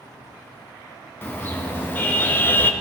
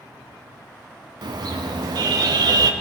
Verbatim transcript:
(no speech)